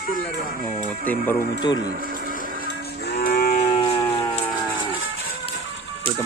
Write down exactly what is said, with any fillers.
Oh, tim baru muncul.